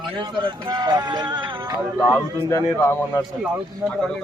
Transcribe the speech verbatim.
లాగుతుందని రామన్నారు sir.